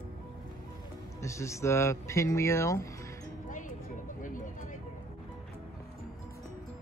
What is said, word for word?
This is the pinwheel.